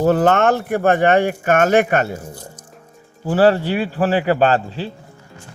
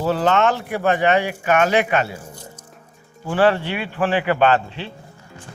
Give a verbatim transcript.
वो लाल के बजाय ये काले काले हो गए। पुनर्जीवित होने के बाद भी